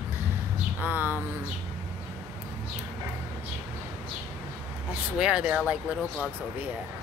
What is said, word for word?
Um, I swear there are like little bugs over here.